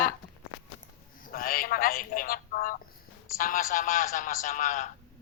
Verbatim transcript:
Baik, terima kasih banyak, Pak. Sama-sama, sama-sama.